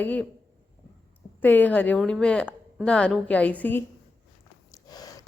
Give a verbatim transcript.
ਤੇ ਹਜੇ ਹੁਣੀ ਮੈਂ ਨਹਾ ਨੂੰ ਕੇ ਆਈ ਸੀ